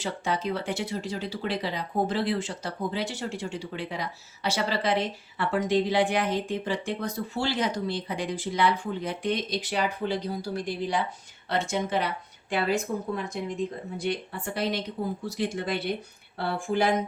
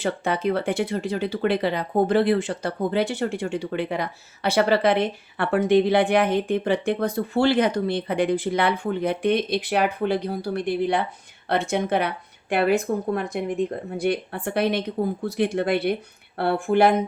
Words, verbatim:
शकता किंवा त्याचे छोटे छोटे तुकडे करा. खोबरं घेऊ शकता, खोबऱ्याचे छोटे छोटे तुकडे करा. अशा प्रकारे आपण देवीला जे आहे ते प्रत्येक वस्तू, फूल घ्या तुम्ही, एखाद्या दिवशी लाल फूल घ्या, ते एकशे आठ फुलं घेऊन तुम्ही देवीला अर्चन करा. त्यावेळेस कुंकुमार्चन विधी म्हणजे असं काही नाही की कुंकूच घेतलं पाहिजे. फुलां